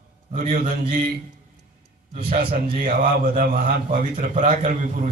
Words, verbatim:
દુર્યોધનજી, દુશાસનજી, આવા બધા મહાન પવિત્ર પરાક્રમી પુરુષ